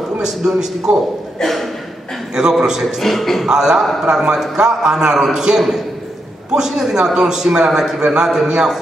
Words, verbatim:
πούμε συντονιστικό. Εδώ προσέξτε. Αλλά πραγματικά αναρωτιέμαι πώς είναι δυνατόν σήμερα να κυβερνάτε μια